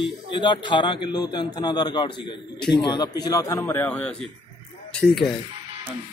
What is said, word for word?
ਇਹਦਾ ਅਠਾਰਾਂ ਕਿਲੋ ਤਿੰਨ ਥਣਾ ਦਾ ਰਿਕਾਰਡ ਸੀਗਾ ਜੀ। ਮਾਂ ਦਾ ਪਿਛਲਾ ਥਣ ਮਰਿਆ ਹੋਇਆ ਸੀ। ਠੀਕ ਹੈ। ਹਾਂਜੀ।